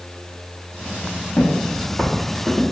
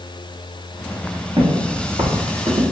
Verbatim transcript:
(no speech)